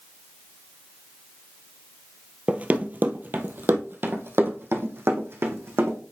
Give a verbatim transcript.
(no speech)